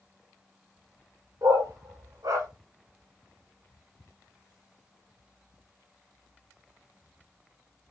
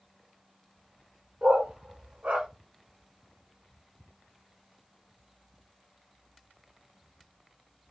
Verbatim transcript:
(no speech)